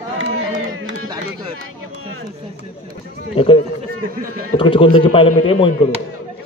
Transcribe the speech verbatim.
उत्कृष्ट गोलंदाजी पाहायला मिळते मोहीमकडून.